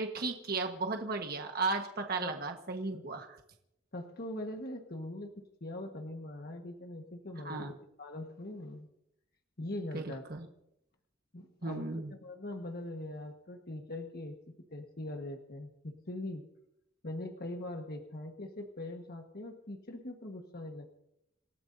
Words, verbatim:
ठीक किया, बहुत बढ़िया, आज पता लगा, सही हुआ। तब तो वजह से तुमने कुछ किया हो तभी मारा है टीचर ने, ऐसे क्यों मारा? हाँ पागल थोड़ी नहीं, ये चलता है। बिल्कुल। अब तो हम्म। जमाना बदल गया, अब तो टीचर की ऐसी की तैसी कर देते हैं। लिटरली मैंने कई बार देखा है कि ऐसे पेरेंट्स आते हैं और टीचर के ऊपर गुस्सा दिलाते हैं।